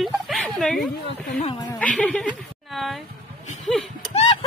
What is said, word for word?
Đấy. Này.